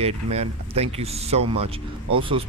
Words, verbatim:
Man, thank you so much. Also